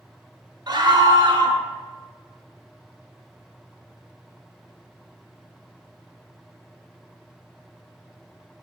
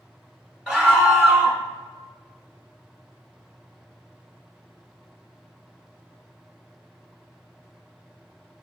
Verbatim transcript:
(no speech)